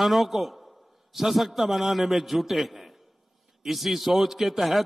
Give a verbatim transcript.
किसानों को सशक्त बनाने में जुटे हैं। इसी सोच के तहत